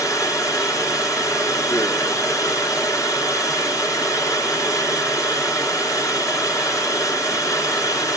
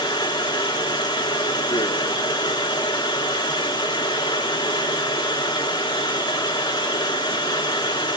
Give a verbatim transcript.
(no speech)